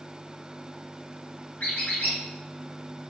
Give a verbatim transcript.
(no speech)